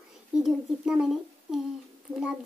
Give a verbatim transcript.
ये जो जितना मैंने गुलाब